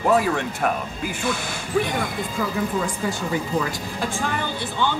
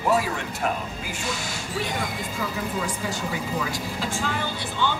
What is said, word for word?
While you're in town, be sure... We interrupt this program for a special report. A child is on...